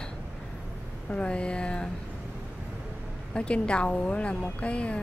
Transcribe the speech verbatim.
rồi ở trên đầu là một cái